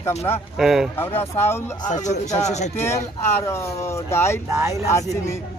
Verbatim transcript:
না আমরা চাউল তেল আর ডাইল আর চিনি